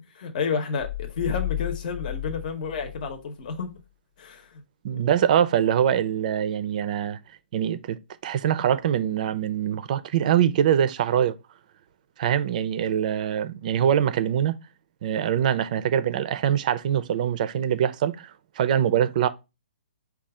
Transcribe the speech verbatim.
ايوه احنا في هم كده اتشال من قلبنا، فاهم، وقع كده على طول في الارض. بس اه فاللي هو ال يعني انا يعني ت- ت- تحس انك خرجت من من من مقطوعة كبير قوي كده زي الشعرايه. فاهم يعني ال يعني هو لما كلمونا آه، قالوا لنا ان احنا هنتاجر بين احنا مش عارفين نوصل لهم، مش عارفين اللي بيحصل. وفجأة الموبايلات كلها